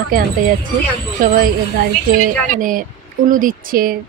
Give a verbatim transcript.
মাকে আনতে যাচ্ছি। সবাই গাড়িতে মানে উলু দিচ্ছে।